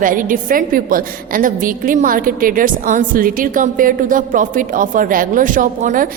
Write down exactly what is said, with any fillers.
very different people, and the weekly market traders earns little compared to the profit of a regular shop owner.